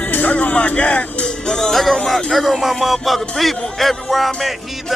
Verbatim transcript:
There go my guy. There go my, there go my motherfucking people. Everywhere I'm at, he's